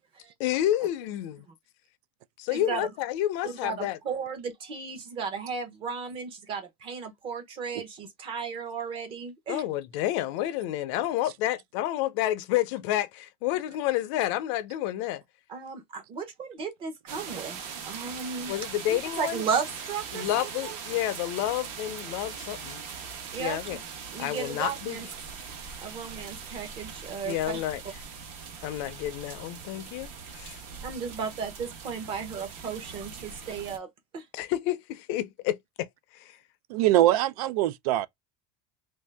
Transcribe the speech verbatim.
Ooh. So she's you must have you must have that. Pour the tea. She's got to have ramen. She's got to paint a portrait. She's tired already. Oh well, damn! Wait a minute. I don't want that. I don't want that expansion pack. What one is that? I'm not doing that. Um, which one did this come with? Um, was it the dating like one? Love Struck? Love, yeah, the love and love something. Yeah, yeah okay. I will not be a romance package. Uh, yeah, I'm not. I'm not getting that one. Thank you. I'm just about to, at this point, buy her a potion to stay up. You know what? I'm, I'm going to start